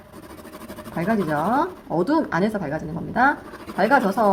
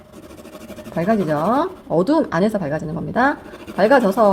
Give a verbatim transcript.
밝아지죠? 어두운 안에서 밝아지는 겁니다. 밝아져서